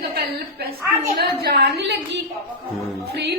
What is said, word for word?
ਪਹਿਲੇ ਸਕੂਲ ਜਾਣ ਨਹੀਂ ਲੱਗੀ ਫ੍ਰੀ